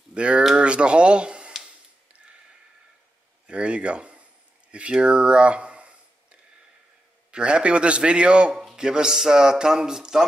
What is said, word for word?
there's the hole. There you go. If you're uh, if you're happy with this video, give us a thumbs thumbs